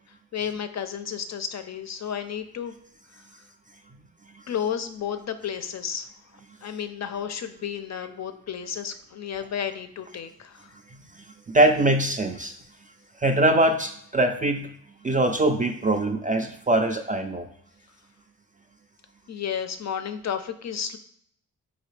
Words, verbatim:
where my cousin sister studies. So I need to close both the places. I mean, the house should be in the both places nearby. I need to take. That makes sense. Hyderabad's traffic is also a big problem as far as I know. Yes, morning traffic is